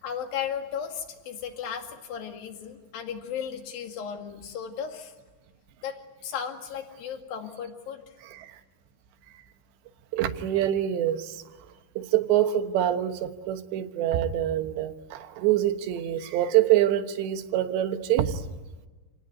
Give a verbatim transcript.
Avocado toast is a classic for a reason, and a grilled cheese on sort of. That sounds like pure comfort food. It really is. It's the perfect balance of crispy bread and uh, gooey cheese. What's your favorite cheese for a grilled cheese?